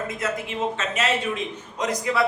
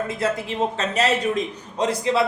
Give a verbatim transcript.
जाति की वो कन्याएं जुड़ी और इसके बाद